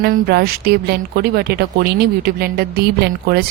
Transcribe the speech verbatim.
আমি ব্রাশ দিয়ে ব্লেন্ড করি, বাট এটা করিনি, বিউটি ব্লেন্ডার দিয়ে ব্লেন্ড করেছি।